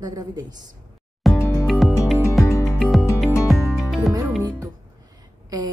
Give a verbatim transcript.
da gravidez. O primeiro mito é